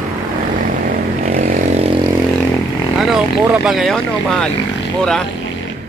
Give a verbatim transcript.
Ano, mura ba ngayon o mahal? Mura?